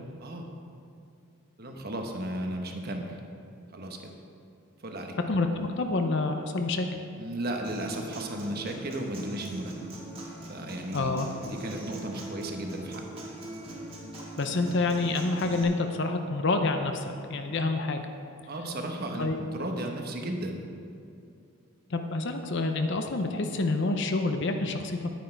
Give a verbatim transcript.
قُلت لهم: "خلاص أنا أنا مش مكمّل، خلاص كده، فُل عليكم." خدت مرتبك طب والّا حصل مشاكل؟ لأ للأسف حصل مشاكل وما ادونيش المرتب، فيعني آه. دي كانت نقطة مش كويسة جدًا في حقي. بس أنت يعني أهم حاجة إن أنت بصراحة تكون راضي عن نفْسك، يعني دي أهم حاجة. آه بصراحة أنا طيب كنت راضي عن نفْسي جدًا. طب أسألك سؤال، أنت أصلًا بتحس إن نوع الشغل بيعكس شخصيتك؟